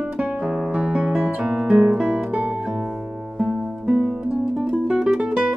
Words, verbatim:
(no speech)